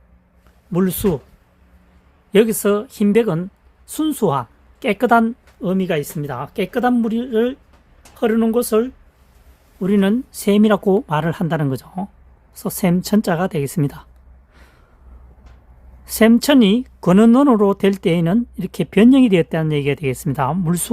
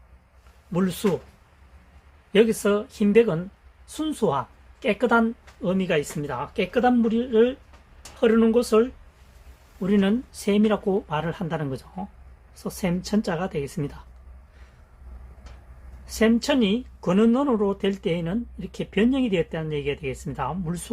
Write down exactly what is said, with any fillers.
물수. 여기서 흰백은 순수화, 깨끗한 의미가 있습니다. 깨끗한 물을 흐르는 곳을 우리는 샘이라고 말을 한다는 거죠. 그래서 샘천자가 되겠습니다. 샘천이 근원어로 될 때에는 이렇게 변형이 되었다는 얘기가 되겠습니다. 물수